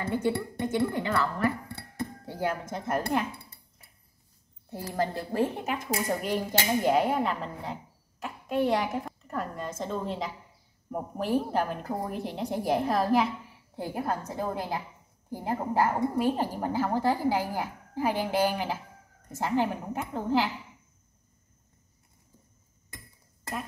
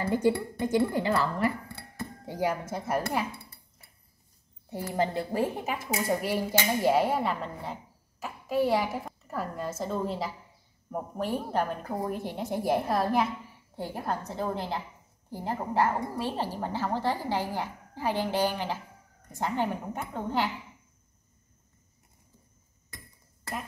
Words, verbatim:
nó chín, nó chín thì nó lộn á. Bây giờ mình sẽ thử nha. Thì mình được biết cái cách khuôn sầu riêng cho nó dễ là mình cắt cái cái, cái phần sơ đuôi này nè, một miếng rồi mình khui thì nó sẽ dễ hơn nha. Thì cái phần sơ đuôi này nè thì nó cũng đã úng miếng rồi, nhưng mà nó không có tới trên đây nha, nó hơi đen đen này nè. Thì sẵn đây mình cũng cắt luôn ha. Cắt